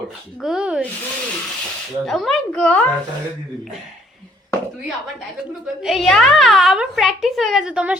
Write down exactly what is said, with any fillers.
good ও মাই god তুই আবার dialogue গুলো করবি ইয়া আমার প্র্যাকটিস হয়ে গেছে তোমার